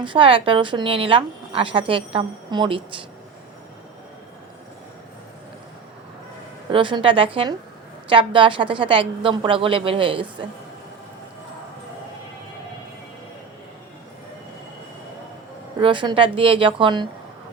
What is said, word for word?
মাংস আর একটা রসুন নিয়ে নিলাম আর সাথে একটা মরিচ। রসুনটা দেখেন চাপ দেওয়ার সাথে সাথে একদম পুরো গলে বের হয়ে গেছে। রসুনটা দিয়ে যখন